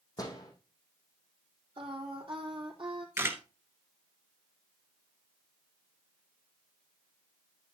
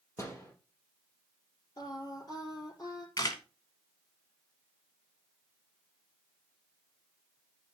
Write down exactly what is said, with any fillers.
Uh, uh, uh.